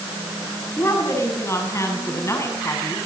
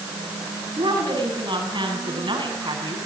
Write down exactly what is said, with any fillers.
Well, ladies and long hands, good night, Patty.